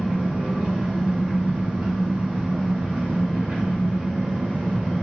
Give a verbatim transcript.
(no speech)